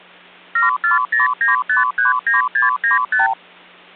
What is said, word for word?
(no speech)